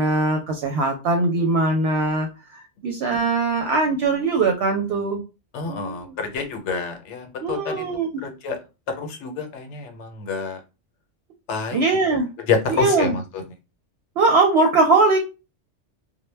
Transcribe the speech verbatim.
kesehatan gimana, bisa hancur juga kan tuh. Heeh, kerja juga ya betul tadi tuh, Hmm. kerja terus juga kayaknya emang nggak baik Iya gitu, kerja terus ya iya. maksudnya? Heeh, workaholic.